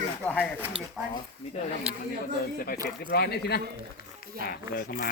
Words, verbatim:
ก็ให้ขึ้นไปมิเตอร์แล้วมันก็เดินเสร็จไปเสร็จเรียบร้อยนี่สินะเดินเข้ามา